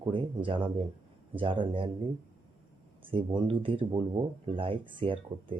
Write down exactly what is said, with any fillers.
করে জানাবেন। যারা নেননি সেই বন্ধুদের বলবো লাইক শেয়ার করতে।